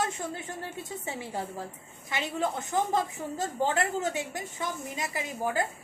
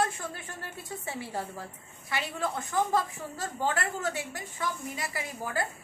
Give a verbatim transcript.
সুন্দর সুন্দর কিছু সেমি গাদওয়াল শাড়িগুলো অসম্ভব সুন্দর। বর্ডারগুলো দেখবেন সব মিনাকারি বর্ডার।